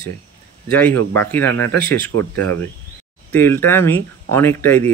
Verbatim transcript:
যাই হোক, বাকি রান্নাটা শেষ করতে হবে। তেলটা আমি অনেকটাই দিয়ে